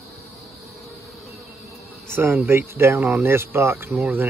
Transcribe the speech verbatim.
Sun beats down on this box more than